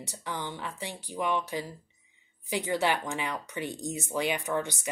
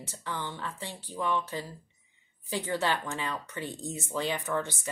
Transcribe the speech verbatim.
Um, I think you all can figure that one out pretty easily after our discussion.